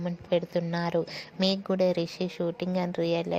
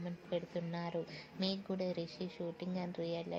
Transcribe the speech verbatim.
Comment పెడుతున్నారు. మీకు కూడా రిషి షూటింగ్ అండ్ రియల్